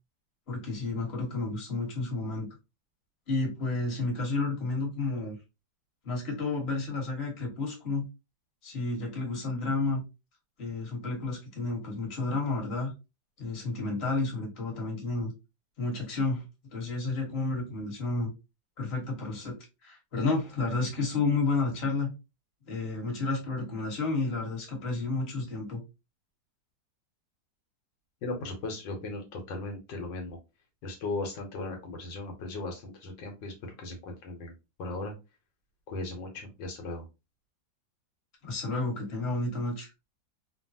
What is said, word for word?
porque sí, me acuerdo que me gustó mucho en su momento. Y pues en mi caso yo lo recomiendo como más que todo verse la saga de Crepúsculo, sí, ya que le gusta el drama, eh, son películas que tienen pues mucho drama, ¿verdad? Eh, sentimental y sobre todo también tienen mucha acción. Entonces esa sería como mi recomendación perfecta para usted. Pero no, la verdad es que estuvo muy buena la charla. Eh, muchas gracias por la recomendación y la verdad es que aprecié mucho su tiempo. Y no, por supuesto, yo opino totalmente lo mismo. Estuvo bastante buena la conversación, aprecio bastante su tiempo y espero que se encuentren bien. Por ahora, cuídense mucho y hasta luego. Hasta luego, que tenga bonita noche.